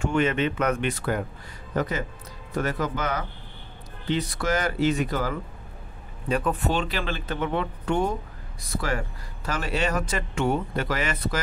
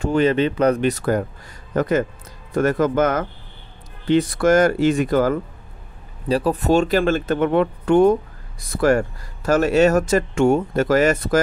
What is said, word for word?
To A B plus B square okay. तो देखो बा पी स्क्वायर इज इक्वल देखो फोर के আমরা লিখতে পারবো टू স্কয়ার তাহলে a হচ্ছে टू দেখো a স্কয়ার